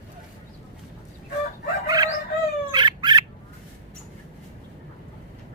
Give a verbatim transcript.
(no speech)